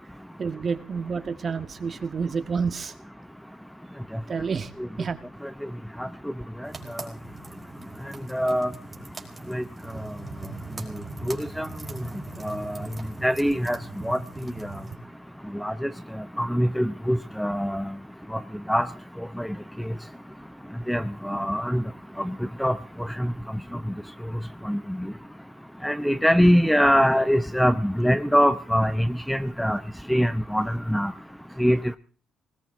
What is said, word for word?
If we get got a chance, we should visit once. Yeah, Delhi. definitely, Yeah. definitely we have to do that. Uh, and uh, like uh, tourism uh, in Italy has got the uh, largest uh, economical boost uh, for the last four five decades, and they have uh, earned a bit of portion comes from this tourist point of view. And Italy uh, is a blend of uh, ancient uh, history and modern uh, creativity.